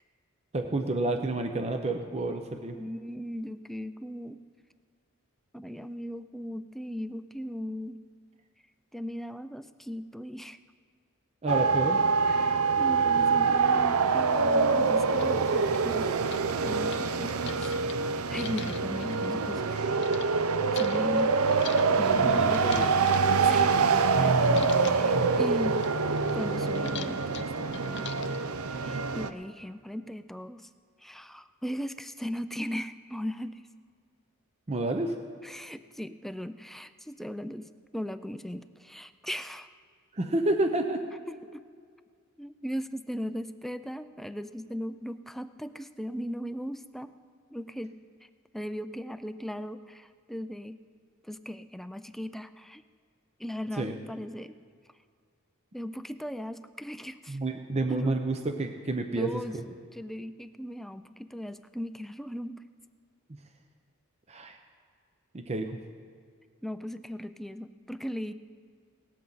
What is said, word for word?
Cioè, cultura latinoamericana la peor que pudo haber salido. Mm, yo quedé como, ay amigo, como te digo que no, ya me dabas asquito y, Ahora peor. y me parece siempre demasiado asqueroso. Pero bueno, ¿qué más? Ay, me toca a mí, ¿qué más cosa? Chile, Colombia, no sé. Y conoció a una turista y le dije enfrente de todos, oiga, es que usted no tiene modales. ¿Modales? Sí, perdón, si estoy hablando, no hablaba con mucha gente. Oiga, es que usted no respeta, la verdad es que usted no, no capta que usted a mí no me gusta. Creo que ya debió quedarle claro desde pues que era más chiquita. Y la verdad me Sí. parece de un poquito de asco que me quieras. Muy, de muy mal gusto que, que me pidas No, esto. yo le dije que me daba un poquito de asco que me quiera robar un beso. ¿Y qué dijo? No, pues se quedó retieso. Porque le